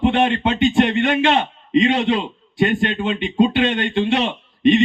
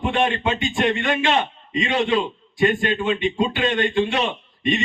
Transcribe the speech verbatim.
తప్పుదారి పట్టించే విధంగా ఈ రోజు చేసేటువంటి కుట్ర ఏదైతే ఉందో